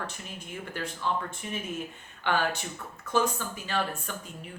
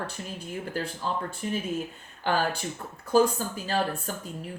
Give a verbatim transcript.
opportunity to you, but there's an opportunity uh, to close something out and something new